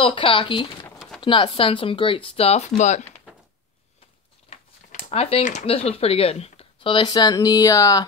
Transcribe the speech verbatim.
A little cocky to not send some great stuff, but I think this was pretty good. So they sent the uh,